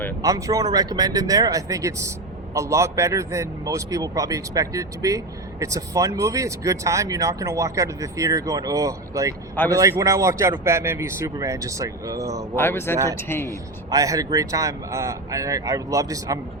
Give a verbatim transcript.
I'm throwing a recommend in there. I think it's a lot better than most people probably expected it to be. It's a fun movie. It's a good time. You're not going to walk out of the theater going, oh, like I was like when I walked out of Batman v Superman, just like, oh, what I was, was entertained. I had a great time. Uh, I, I would love to. I'm